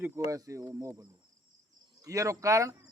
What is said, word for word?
को ऐसे वो मोह बनो ये रो कारण